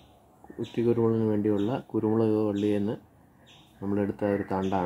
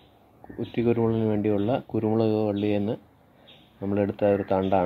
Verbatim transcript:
കുറ്റിക്കുരുമുളകിന് വേണ്ടിയുള്ള കുരുമുളക് വള്ളിയിൽ നിന്ന് നമ്മളെടുത്ത ഒരു തണ്ടാണ്.